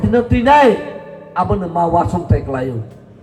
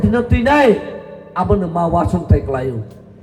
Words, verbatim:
Tina tinai abang ma wasung teh kelayung.